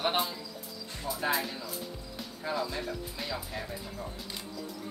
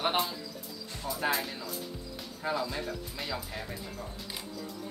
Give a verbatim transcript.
ก็ต้องเคาะได้แน่นอนถ้าเราไม่แบบไม่ยอมแพ้ไปซะก่อน